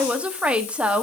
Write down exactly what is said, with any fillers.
I was afraid so.